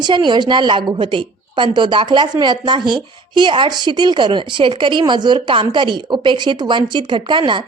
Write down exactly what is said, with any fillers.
Pension योजना लागू होते, पण तो दाखलाच मिळत नाही। ही अट शिथिल करून शेतकरी, मजूर, कामगारी, उपेक्षित, वंचित घटकांना